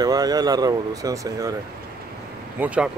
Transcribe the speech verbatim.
Que vaya la revolución, señores. Muchas cosas.